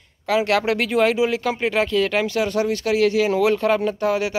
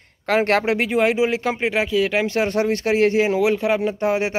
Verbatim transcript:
કારણ કે આપણે બીજું હાઇડ્રોલિક કમ્પ્લીટ રાખીએ છીએ, ટાઈમસર સર્વિસ કરીએ છીએ અને ઓઇલ ખરાબ નથી થવા દેતા।